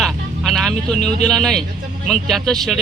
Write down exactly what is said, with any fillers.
आणि आम्ही तो नेऊ दिला नाही, मग त्याचं षड